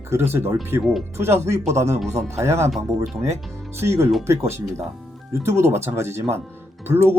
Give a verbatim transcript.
그릇을 넓히고 투자 수익보다는 우선 다양한 방법을 통해 수익을 높일 것입니다. 유튜브도 마찬가지지만 블로그